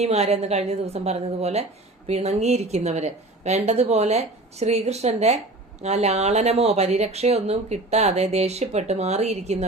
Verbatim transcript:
മാരെന്ന് കഴിഞ്ഞ ദിവസം പറഞ്ഞതുപോലെ പിണങ്ങിയിരിക്കുന്നവര്, വേണ്ടതുപോലെ ശ്രീകൃഷ്ണന്റെ ആ ലാളനമോ പരിരക്ഷയോ ഒന്നും കിട്ടാതെ ദേഷ്യപ്പെട്ട് മാറിയിരിക്കുന്ന